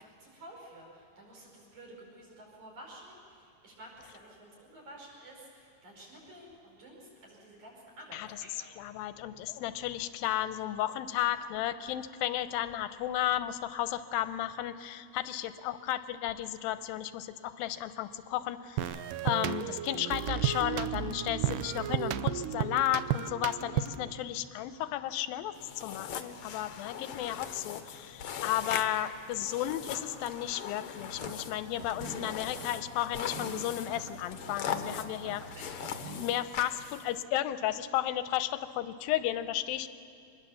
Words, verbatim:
einfach zu faul für. Da musst du das blöde Gemüse davor waschen. Ich mag das ja nicht, wenn es ungewaschen ist. Dann schnippeln und dünsten, also diese ganzen Arbeit. Ja, das ist viel Arbeit und ist natürlich klar an so einem Wochentag, ne? Kind quengelt dann, hat Hunger, muss noch Hausaufgaben machen. Hatte ich jetzt auch gerade wieder die Situation, ich muss jetzt auch gleich anfangen zu kochen. Ähm, das Kind schreit dann schon und dann stellst du dich noch hin und putzt Salat und sowas. Dann ist es natürlich einfacher, was Schnelles zu machen. Aber ne, geht mir ja auch so. Aber gesund ist es dann nicht wirklich. Und ich meine, hier bei uns in Amerika, ich brauche ja nicht von gesundem Essen anfangen. Also wir haben ja hier mehr Fastfood als irgendwas. Ich brauche ja nur drei Schritte vor die Tür gehen und da stehe ich